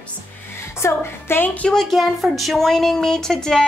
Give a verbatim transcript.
So thank you again for joining me today.